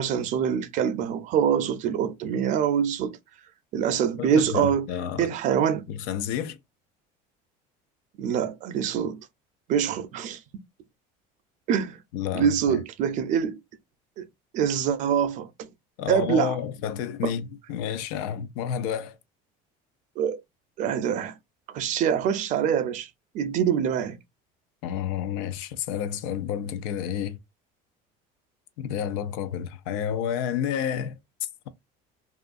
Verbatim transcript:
مثلا صوت الكلب هو صوت القط مياو، صوت الأسد صوت ال- بيزقر. إيه آه، الحيوان؟ الخنزير. لا ليه صوت، بيشخر. لا ليه مش صوت عارف. لكن إيه ال- الزرافة. ابلع. اه فاتتني، ماشي يا عم، واحد واحد. واحد واحد. خش خش عليا يا باشا، اديني من اللي معاك. اه ماشي، أسألك سؤال برضو كده، ايه ليه علاقة بالحيوانات.